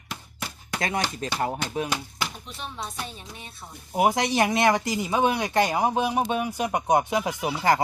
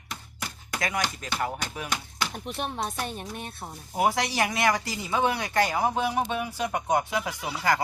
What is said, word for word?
แจ้งน้อยสิไปเผาให้เบิ่งท่านผู้ชมว่าใส่หยังแน่เขานะโอ้ใส่อีหยังแน่ว่าตีนี่มาเบิ่งใกล้ๆเอามาเบิ่งมาเบิ่งส่วนประกอบส่วนผสมค่ะ